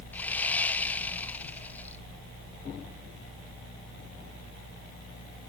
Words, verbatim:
(no speech)